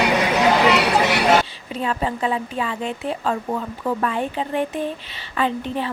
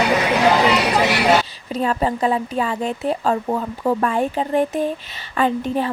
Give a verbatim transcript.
फिर यहाँ पे अंकल आंटी आ गए थे और वो हमको बाय कर रहे थे। आंटी ने